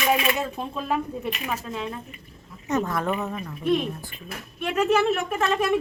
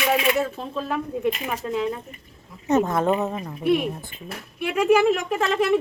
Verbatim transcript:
সেলাই মেয়েদের ফোন করলাম যে ভেটকি মাছটা নেয় নাকি ভালো হবে না মাছগুলো কেটে দিয়ে আমি লোককে তাহলে আমি